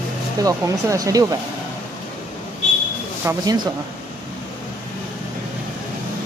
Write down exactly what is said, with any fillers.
这个红色的是六百，搞不清楚啊。